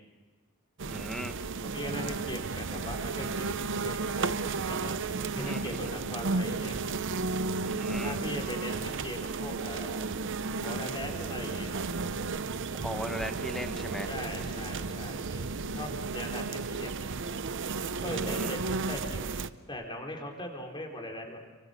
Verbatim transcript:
อืมนี่ก็น่าจะเกี่ยวกับว่าเป็นเกี่ยวกับความหน้าที่จะเป็นเกี่ยวกับพวกวอลเลนอะไรอ๋อวอลเลนที่เล่นใช่ไหมใช่ก็เรียนแบบเกี่ยวก็แต่น้องนี่เขาเติมน้องไม่วอลเลนหรอก